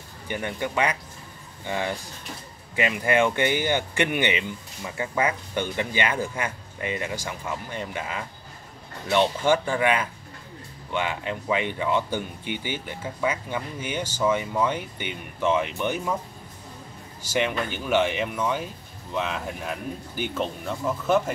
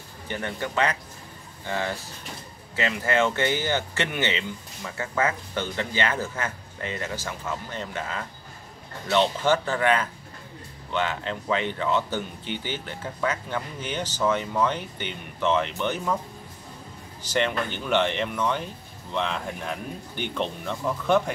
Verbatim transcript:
cho nên các bác à, kèm theo cái kinh nghiệm mà các bác tự đánh giá được ha. Đây là cái sản phẩm em đã lột hết nó ra và em quay rõ từng chi tiết để các bác ngắm nghía, soi mói, tìm tòi, bới móc, xem coi những lời em nói và hình ảnh đi cùng nó có khớp hay